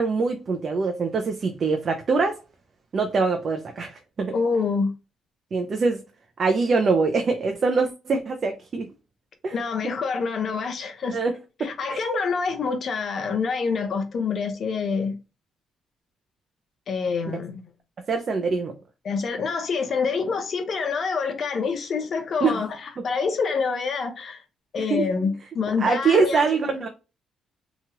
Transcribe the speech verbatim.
muy puntiagudas. Entonces, si te fracturas, no te van a poder sacar. Oh. Y entonces, allí yo no voy. Eso no se hace aquí. No, mejor no, no vayas. Acá no, no es mucha, no hay una costumbre así de... Eh, hacer senderismo. De hacer, no, sí, de senderismo sí, pero no de volcanes. Eso es como, no. Para mí es una novedad. Eh, Aquí es algo no.